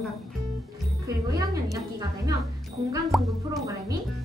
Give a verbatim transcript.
감사합니다. 그리고 일 학년 이 학기가 되면 공간 정보 프로그래밍,